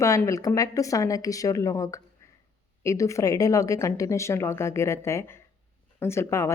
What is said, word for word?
And welcome back to Sana Kishore log. ಇದು Friday ಲಾಗ್ಗೆ continuation log ಆಗಿರುತ್ತೆ. ಒಂದು ಸ್ವಲ್ಪ